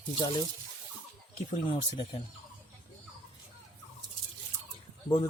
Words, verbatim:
জালেও কি পরিমাণ উঠছে দেখেন বন্ধু।